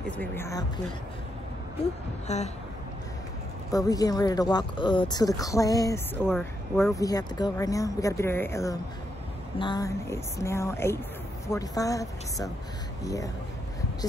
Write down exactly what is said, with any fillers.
It's very high up here. Ooh, high. But we getting ready to walk uh, to the class or wherever we have to go right now. We gotta be there at um, nine. It's now eight forty-five. So yeah.